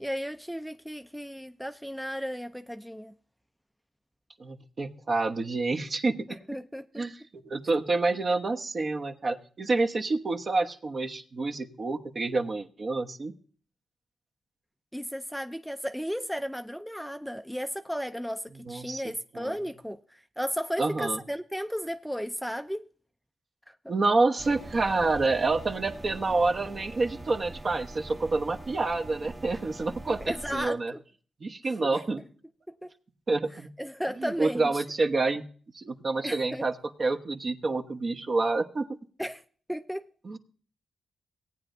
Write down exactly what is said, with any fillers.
E aí eu tive que, que dar fim na aranha, coitadinha. Ah, que pecado, gente. Eu tô, tô imaginando a cena, cara. Isso devia ser tipo, sei lá, tipo umas duas e pouca, três da manhã, assim. E você sabe que essa. Isso era madrugada. E essa colega nossa que tinha Nossa, esse cara. pânico, ela só foi ficar Aham. sabendo tempos depois, sabe? Nossa, cara, ela também deve ter na hora nem acreditou, né? Tipo, ah, vocês estão contando uma piada, né? Isso não aconteceu, né? Exato, Diz que não. O trauma de exatamente. chegar em, o trauma de chegar em casa qualquer outro dia e ter um outro bicho lá.